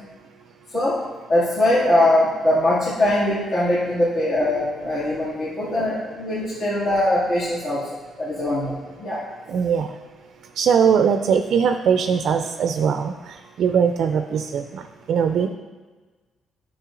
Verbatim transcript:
So that's why uh, the much time we conduct in the pa- uh, uh, human people, then it will still the patients also. That is one more. Yeah. Yeah. So let's say if you have patience as as well, you're going to have a peace of mind. You know, being